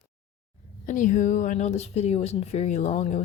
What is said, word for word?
Anywho, I know this video isn't very long. It was